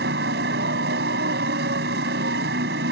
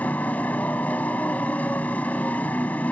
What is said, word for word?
(no speech)